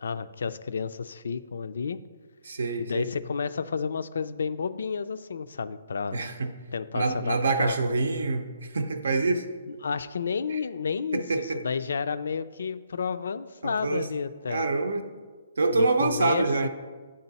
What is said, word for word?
Ah, que as crianças ficam ali. E Sei, daí você sei. começa a fazer umas coisas bem bobinhas assim, sabe? Pra tentar se Na- Nadar adaptar. cachorrinho, faz isso? Acho que nem, nem isso. Isso daí já era meio que pro avançado ali Avança- até. Caramba, então eu tô no No avançado começo, já.